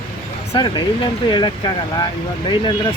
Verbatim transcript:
Sir daily ಅಂತೂ ಹೇಳೋಕ್ಕಾಗಲ್ಲ. ಇವಾಗ ಡೈಲಿ ಅಂದರೆ